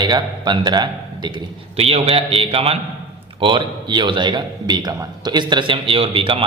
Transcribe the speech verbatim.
आएगा पंद्रह डिग्री। तो ये हो गया ए का मान और ये हो जाएगा बी का मान। तो इस तरह से हम ए और बी का मान